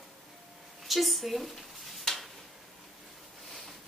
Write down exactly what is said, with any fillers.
часы,